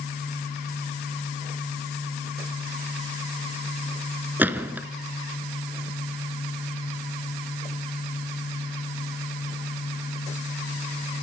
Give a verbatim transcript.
(no speech)